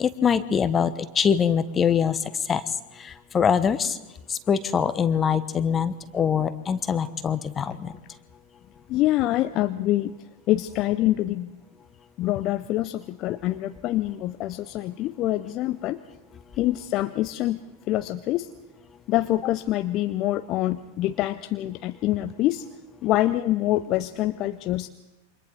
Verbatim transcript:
It might be about achieving material success. For others, spiritual enlightenment or intellectual development. Yeah, I agree. It's tied into the broader philosophical underpinning of a society. For example, in some Eastern philosophies, the focus might be more on detachment and inner peace, while in more Western cultures,